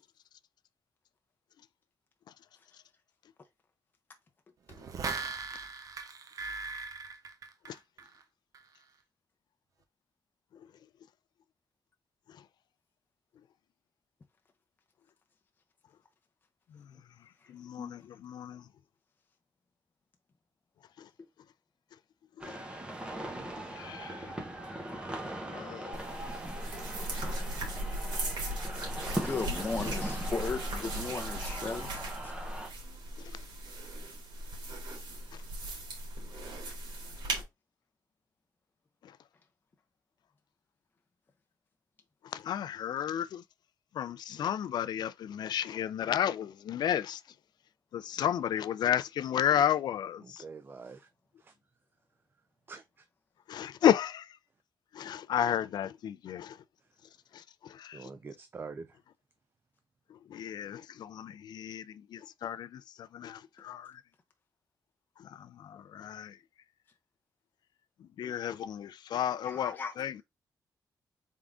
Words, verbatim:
Good morning, good morning. Good morning, Claire. Good morning, Shannon. I heard from somebody up in Michigan that I was missed. That somebody was asking where I was. They lied. I heard that, T J. You want to get started? Yeah, let's go on ahead and get started. It's seven after already. All right. Dear Heavenly Father, well, thank